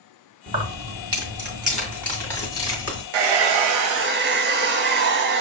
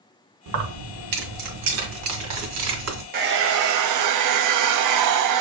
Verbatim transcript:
(no speech)